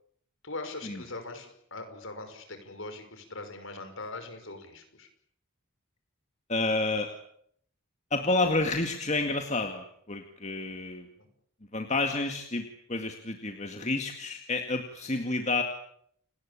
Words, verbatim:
Tu achas que Hum. os avanços a os avanços tecnológicos trazem mais vantagens ou riscos? Ah, a palavra risco já é engraçada, porque vantagens, tipo coisas positivas, riscos é a possibilidade.